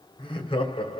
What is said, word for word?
(no speech)